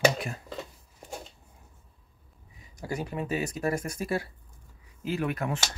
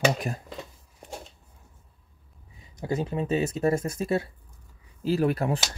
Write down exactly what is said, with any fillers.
Ok. Acá simplemente es quitar este sticker y lo ubicamos